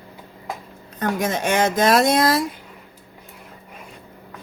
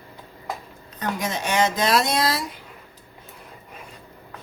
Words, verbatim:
I'm going to add that in.